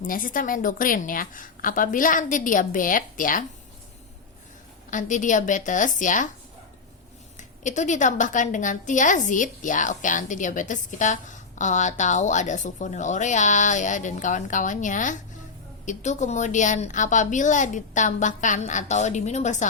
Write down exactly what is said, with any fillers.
ya, sistem endokrin ya. Apabila anti diabetes ya, anti diabetes ya, itu ditambahkan dengan tiazid ya. Oke, anti diabetes kita uh, tahu ada sulfonylurea ya dan kawan-kawannya. Itu kemudian apabila ditambahkan atau diminum bersama